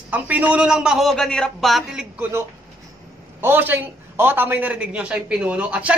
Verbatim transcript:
Ang pinuno ng mahogany rap, batilig kuno. Oo, siya yung, oo, tama yung narinig nyo, siya yung pinuno. At siya